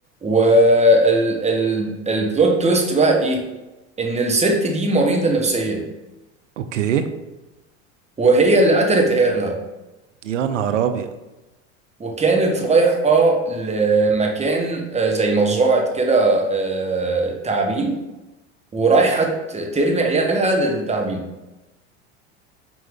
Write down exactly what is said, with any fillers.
والبلوت تويست بقى ايه؟ ان الست دي مريضة نفسيا، اوكي. وهي اللي قتلت عيالها. يا نهار ابيض. وكانت رايحة لمكان آه، زي مزرعة كده، آه، تعابين، ورايحة ترمي عيالها للتعابين.